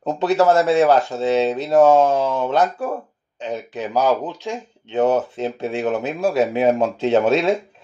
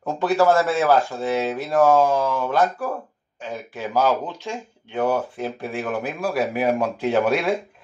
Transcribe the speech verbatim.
un poquito más de medio vaso de vino blanco, el que más os guste. Yo siempre digo lo mismo, que el mío es Montilla Moriles,